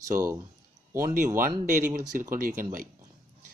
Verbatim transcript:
So only one dairy milk Silk only you can buy.